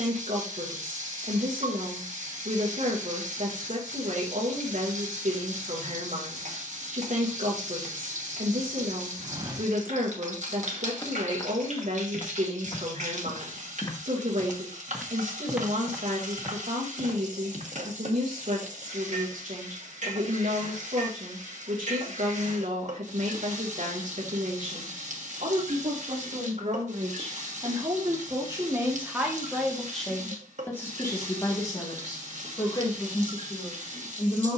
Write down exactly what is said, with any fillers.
sent upwards, and this alone, with a fervour that swept away all rebellious feelings from her mind. She sank upwards, and this alone, with a fervour that swept away all rebellious feelings from her mind. So he waited, and stood on one side with profound humility as the news swept through the exchange of the enormous fortune which his brother-in-law had made by his daring speculation. Other people prosper and grow rich, and hold their paltry names high and dry above shame, but suspiciously by the sellers, for credit was insecure, and the moment